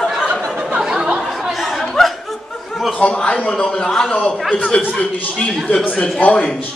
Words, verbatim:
Man kommt einmal nochmal an, ob es nicht stimmt, ob es nicht freut.